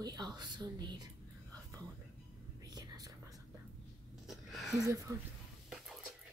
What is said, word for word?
We also need a phone. We can ask her myself now. Use your phone. The phone's already